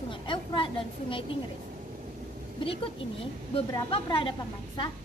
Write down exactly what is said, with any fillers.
Sungai Eufrat dan Sungai Tigris. Berikut ini beberapa peradaban bangsa